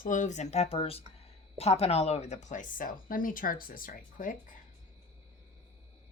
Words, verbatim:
cloves and peppers popping all over the place. So let me charge this right quick.